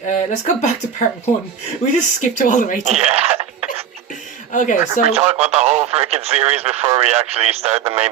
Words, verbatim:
Uh, let's go back to part one. We just skipped all the way to Yeah. Okay, so... We talk about the whole freaking series before we actually start the main